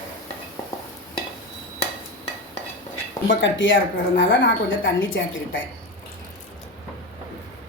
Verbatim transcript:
ரொம்ப கட்டியாக இருக்கிறதுனால நான் கொஞ்சம் தண்ணி சேர்த்துக்கிட்டேன்.